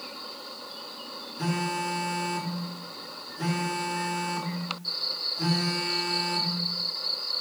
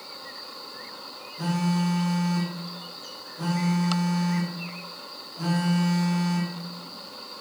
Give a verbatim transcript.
(no speech)